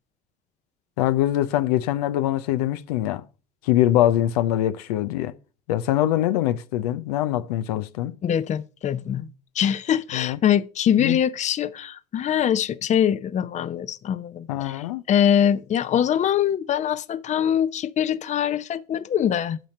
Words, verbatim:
Ya Gözde, sen geçenlerde bana şey demiştin ya. Kibir bazı insanlara yakışıyor diye. Ya sen orada ne demek istedin? Ne anlatmaya çalıştın? Dedim, dedim. Evet. Yani kibir Ne? yakışıyor. Ha, şu şey zaman diyorsun, anladım. Ha, Ee, ya o zaman ben aslında tam kibiri tarif etmedim de.